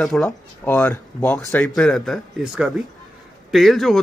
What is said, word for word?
थोड़ा और box type में रहता है। इसका भी टेल जो